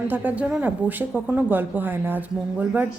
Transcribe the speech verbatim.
থাকার জন্য না বসে কখনো গল্প হয় না। আজ মঙ্গলবার